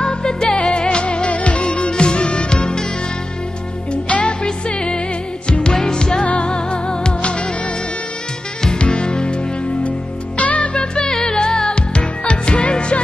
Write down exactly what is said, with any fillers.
of the day. In every situation, every bit of attention.